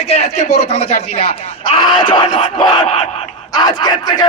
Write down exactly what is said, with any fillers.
আজকে বড় থানা ছাড়ছি না, আজ অন স্পট, আজকে থেকে